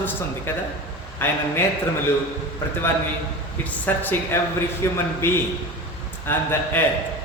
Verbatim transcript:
చూస్తుంది కదా, ఆయన నేత్రములు ప్రతి వారిని it's searching every human being on the earth.